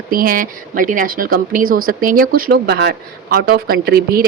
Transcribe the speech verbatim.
सकती हैं, multinational companies हो सकती हैं, या कुछ लोग बाहर आउट ऑफ कंट्री भी